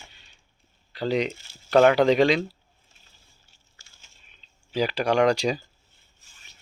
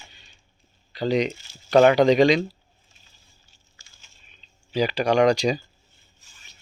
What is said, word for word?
খালি কালারটা দেখে নিন, এই একটা কালার আছে।